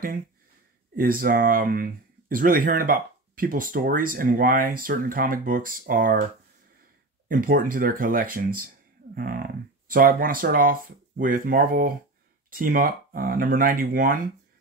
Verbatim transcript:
is um, is really hearing about people's stories and why certain comic books are important to their collections. Um, so I want to start off with Marvel Team Up uh, number ninety-one.